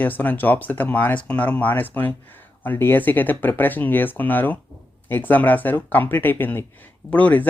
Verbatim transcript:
చేస్తున్న జాబ్స్ అయితే మానేసుకున్నారు. మానేసుకొని వాళ్ళు డిఎస్సికి అయితే ప్రిపరేషన్ చేసుకున్నారు, ఎగ్జామ్ రాశారు, కంప్లీట్ అయిపోయింది. ఇప్పుడు రిజల్ట్